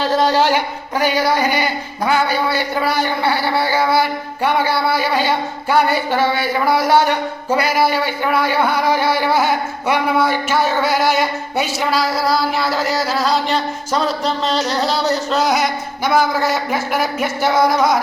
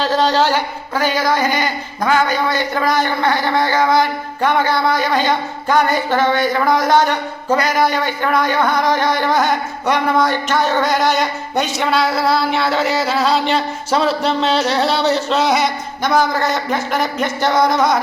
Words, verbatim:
प्रदयराहिने महावयं वै श्रवणाय महे कामान कामकामाय मह्य कामेश्वरो वै श्रवणोदराज कुबेराय वै श्रवणाय महाराजाय नमः ओम नमो इक्षाय कुबेराय वै श्रवणाय धनान्याधिपते धनधान्य समृद्धं मे देहदामय स्वाहा नमो मृगेभ्यश्च नभ्यश्च वो नमः